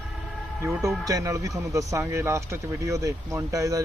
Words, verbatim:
YouTube channel ਵੀ ਤੁਹਾਨੂੰ ਦੱਸਾਂਗੇ last 'ਚ ਵੀਡੀਓ ਦੇ ਮੋਨਟਾਈਜ਼